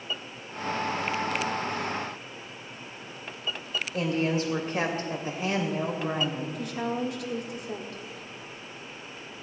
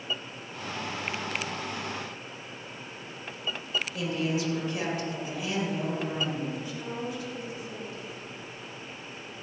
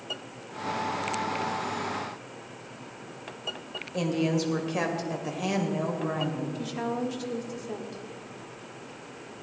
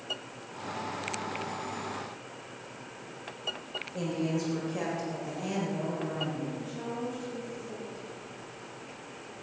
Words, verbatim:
Indians were kept at the hand mill grinding. To challenge his dissent.